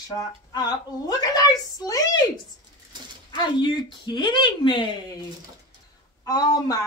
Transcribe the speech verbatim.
Shut up. Look at those sleeves. Are you kidding me? Oh my.